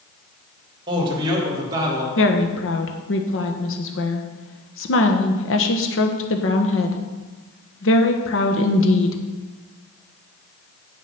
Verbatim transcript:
Oh, to be out of the battle! Very proud," replied Mrs. Ware, smiling as she stroked the brown head, "very proud indeed."